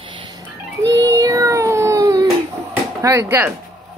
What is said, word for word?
All right, go.